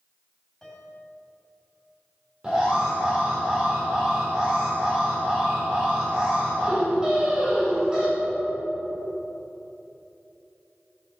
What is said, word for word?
(no speech)